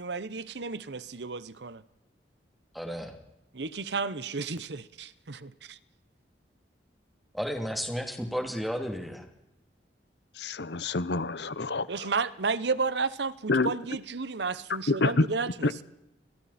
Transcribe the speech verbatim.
اومدید یکی نمیتونست دیگه بازی کنه. آره یکی کم میشد دیگه. آره مسئولیت فوتبال زیاده دیگه. شانس ما من من یه بار رفتم فوتبال یه جوری مصدوم شدم دیگه نتونستم